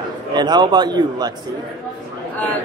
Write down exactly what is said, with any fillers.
And how about you, Lexi? Uh,